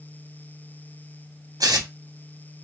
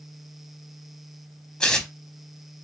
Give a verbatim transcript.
(no speech)